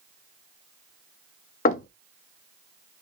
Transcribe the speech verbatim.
(no speech)